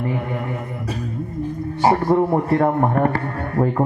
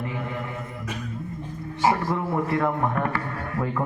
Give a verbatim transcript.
Sadhguru Motiram Maharaj Vaikunth